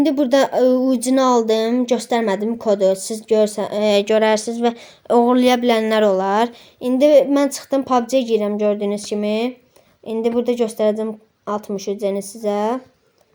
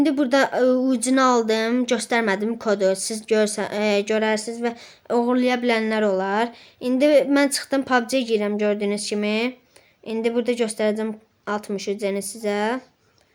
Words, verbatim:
Şimdi burada ucunu aldım, göstermedim kodu. Siz görsə, e, görərsiniz və oğurlaya bilənlər olar. İndi mən çıxdım P U B G-yə girəm gördüyünüz kimi. İndi burada göstərəcəm altmış üçəni sizə.